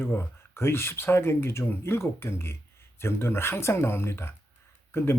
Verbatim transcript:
그리고 거의 십사 경기 중 일곱 경기 정도는 항상 나옵니다. 근데